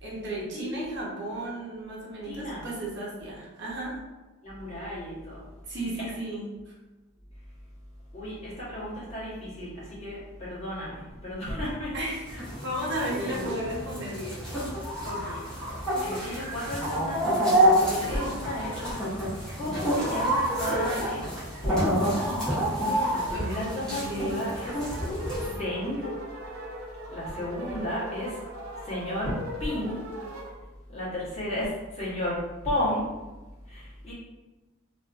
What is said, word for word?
Entre China y Japón, más o menos, China, pues es Asia. Ajá. la muralla y todo. Sí, sí, sí. Uy, esta pregunta está difícil, así que perdóname, perdóname. Vamos a ver si la puedo responder bien. Ok. Eh, tiene cuatro letras. Esta es ¿cómo se llama la primera es Deng. La segunda es señor Ping. La tercera es señor Pong. Y